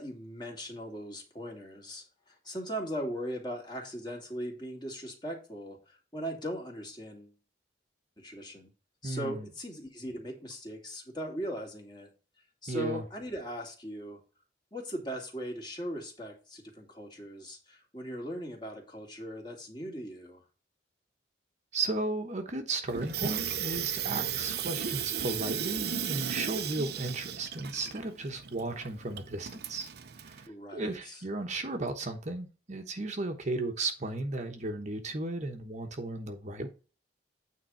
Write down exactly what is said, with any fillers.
You mention all those pointers. Sometimes I worry about accidentally being disrespectful when I don't understand the tradition. So Mm. it seems easy to make mistakes without realizing it. So Yeah. I need to ask you, what's the best way to show respect to different cultures when you're learning about a culture that's new to you? So, a good starting point is to ask questions politely and show real interest instead of just watching from a distance. Right. If you're unsure about something, it's usually okay to explain that you're new to it and want to learn the right